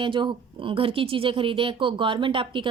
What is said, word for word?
जो घर की चीज़ें खरीदें, को गवर्नमेंट आपकी